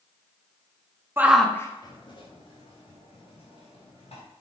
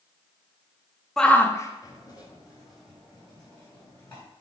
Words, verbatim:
Fuck.